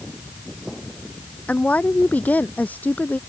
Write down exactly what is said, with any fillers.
And why did you begin as stupidly